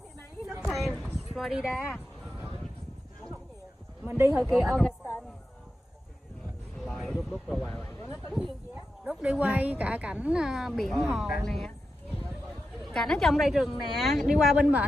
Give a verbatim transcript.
Nước thang Florida. Mình đi hồi kia Augustin. Đúc đi quay cả cảnh biển hồ nè. Cả nó trong đây rừng nè, đi qua bên bển